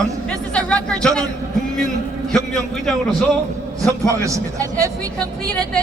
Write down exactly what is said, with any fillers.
This is a record. 저는 국민혁명의장으로서 선포하겠습니다. And if we completed this